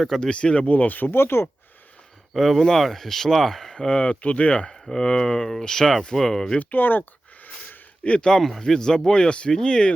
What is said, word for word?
Яка весілля була в суботу, вона йшла туди ще в вівторок, і там від забою свині